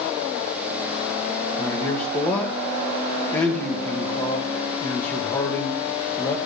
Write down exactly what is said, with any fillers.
My name's Follett, and you've been called into Harding.